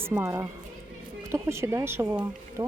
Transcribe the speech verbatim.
Смара. Хто хоче дешево, то